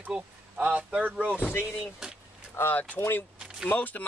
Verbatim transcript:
Uh, third row seating, uh, twenty, most of my